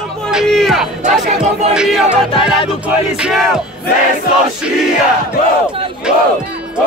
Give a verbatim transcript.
Nós que é companhia, batalha do Coliseu, vem Soxia!